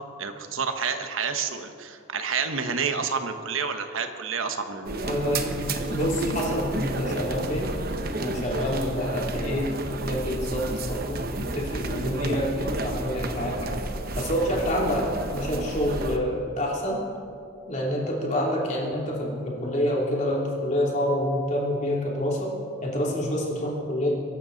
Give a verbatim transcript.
يعني باختصار الحياة الحياة الشو... الحياة المهنية أصعب من الكلية ولا الحياة الكلية أصعب من الكلية؟ بص حسب أنا شغال فين؟ أنا شغال في إيه؟ في اقتصاد الصرف بس هو بشكل عام أنا شايف الشغل أحسن لأن أنت بتبقى عندك يعني أنت في الكلية وكده لو أنت في الكلية صعب ومهتم بيها كدراسة أنت بس مش بس بتروح الكلية